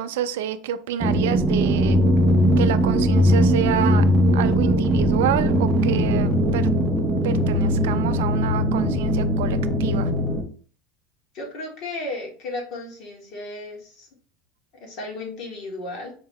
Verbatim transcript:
Entonces, eh, ¿qué opinarías de que la conciencia sea algo individual o que per- pertenezcamos a una conciencia colectiva? Yo creo que, que la conciencia es, es algo individual.